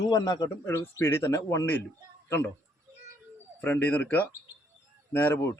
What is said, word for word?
To വണ്ണാക്കട്ടും സ്പീഡിൽ തന്നെ one ചെല്ലും. കണ്ടോ, ഫ്രണ്ടിൽ നിന്ന് എടുക്കുക, നേരെ പോയിട്ട്